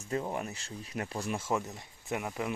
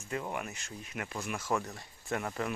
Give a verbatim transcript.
Здивований, що їх не познаходили. Це, напевно,